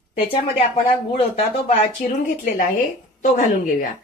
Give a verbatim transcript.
त्याच्यामध्ये आपण हा गुळ होता तो चिरून घेतलेला आहे तो घालून घेऊया.